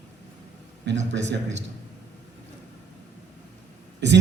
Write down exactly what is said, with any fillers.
menosprecia a Cristo.